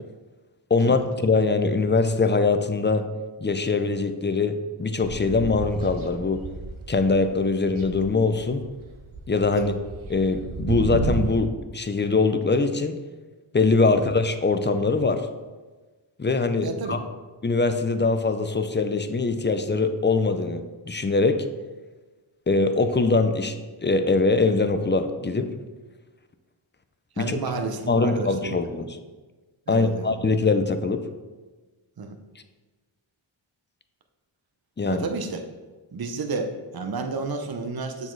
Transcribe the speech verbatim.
Onlar mesela yani üniversite hayatında yaşayabilecekleri birçok şeyden mahrum kaldılar. Bu kendi ayakları üzerinde durma olsun ya da hani e, bu zaten bu şehirde oldukları için belli bir arkadaş ortamları var. Ve hani Ya tabii. üniversitede daha fazla sosyalleşmeye ihtiyaçları olmadığını düşünerek e, okuldan iş, e, eve, evden okula gidip Kendi birçok mahallesindeki mahrum kalmış arkadaşlarıyla. oldular. Aynen Evet, evet. mahalledekilerle takılıp Hı hı. Ya yani tabii işte bizde de yani ben de ondan sonra üniversite